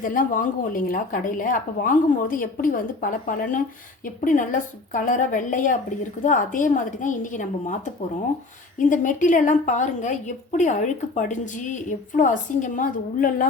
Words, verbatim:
இதெல்லாம் வாங்குவோம் இல்லைங்களா கடையில். அப்போ வாங்கும்போது எப்படி வந்து பல பலன்னு எப்படி நல்ல கலராக வெள்ளையாக அப்படி இருக்குதோ அதே மாதிரி தான் இன்றைக்கி நம்ம மாற்ற போகிறோம். இந்த மெட்டீரியல்லாம் பாருங்கள் எப்படி அழுக்கு படிஞ்சு எவ்வளோ அசிங்கமாக அது உள்ளெல்லாம்